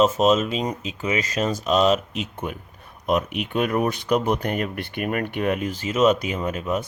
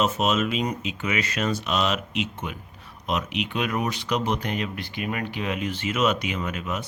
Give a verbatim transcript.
The following equations are equal। और equal roots कब होते हैं? जब डिस्क्रिमिनेंट की वैल्यू ज़ीरो आती है हमारे पास,